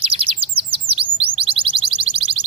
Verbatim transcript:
(no speech)